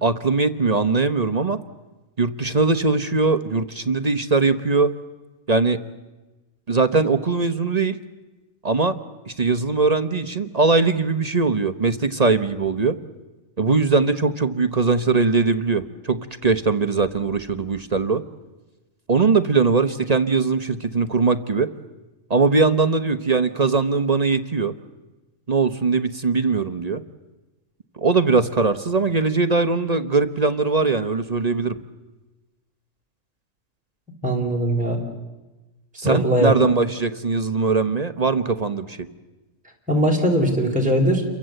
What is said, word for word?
Aklım yetmiyor, anlayamıyorum ama yurt dışına da çalışıyor, yurt içinde de işler yapıyor. Yani zaten okul mezunu değil ama işte yazılım öğrendiği için alaylı gibi bir şey oluyor. Meslek sahibi gibi oluyor. E bu yüzden de çok çok büyük kazançlar elde edebiliyor. Çok küçük yaştan beri zaten uğraşıyordu bu işlerle o. Onun da planı var işte kendi yazılım şirketini kurmak gibi. Ama bir yandan da diyor ki yani kazandığım bana yetiyor. Ne olsun ne bitsin bilmiyorum diyor. O da biraz kararsız ama geleceğe dair onun da garip planları var yani öyle söyleyebilirim. Anladım ya. Sen Vallahi nereden başlayacaksın yazılım öğrenmeye? Var mı kafanda bir şey? ben başladım işte birkaç aydır.